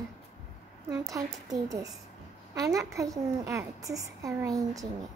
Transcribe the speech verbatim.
Now time to do this. I'm not cutting it out, just arranging it.